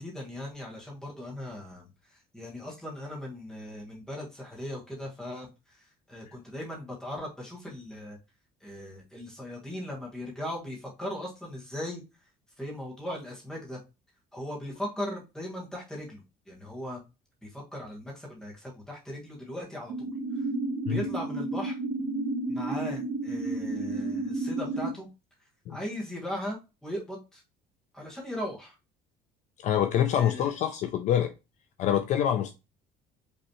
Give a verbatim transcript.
تحديدا يعني علشان برضو انا يعني اصلا انا من من بلد ساحليه وكده. ف كنت دايما بتعرض بشوف ال- آه، الصيادين لما بيرجعوا بيفكروا اصلا ازاي في موضوع الاسماك ده. هو بيفكر دايما تحت رجله، يعني هو بيفكر على المكسب اللي هيكسبه تحت رجله دلوقتي على طول. بيطلع من البحر معاه آه، الصيدة بتاعته، عايز يبيعها ويقبض علشان يروح. انا ما بتكلمش على المستوى آه، الشخصي، خد بالك. انا بتكلم على